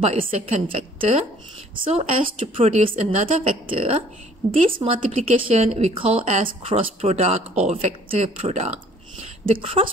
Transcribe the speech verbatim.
by a second vector so as to produce another vector, this multiplication we call as cross product or vector product. The cross